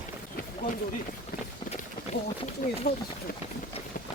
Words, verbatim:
구관절이 어 통증이 사라졌어.